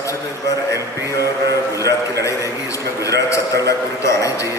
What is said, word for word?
तो इस बार एमपी और गुजरात की लड़ाई रहेगी। इसमें गुजरात सत्तर लाख करोड़ तो आना ही चाहिए।